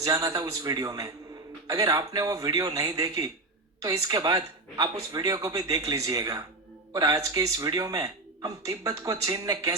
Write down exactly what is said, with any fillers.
जाना था उस वीडियो में। अगर आपने वो वीडियो नहीं देखी तो इसके बाद आप उस वीडियो को भी देख लीजिएगा। और आज के इस वीडियो में हम तिब्बत को चीन ने कैसे